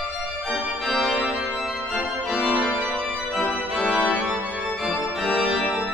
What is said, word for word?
(no speech)